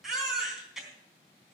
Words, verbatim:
(no speech)